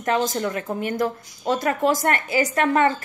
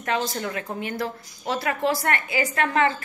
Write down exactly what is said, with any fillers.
se los recomiendo. Otra cosa, esta marca